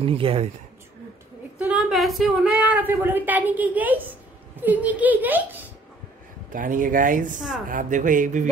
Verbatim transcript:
नहीं गया है एक तो ना वैसे हो ना यार, फिर बोलोगे तानी की गाइस, तानी की गाइस, तानी के गाइस। आप देखो एक भी